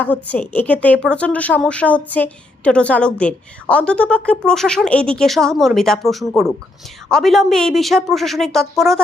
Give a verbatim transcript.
হচ্ছে। এক্ষেত্রে প্রচণ্ড সমস্যা হচ্ছে টোটো চালকদের। অন্ততপক্ষে প্রশাসন এই দিকে সহমর্মিতা পোষণ করুক। অবিলম্বে এই বিষয়ে প্রশাসনিক তৎপরতা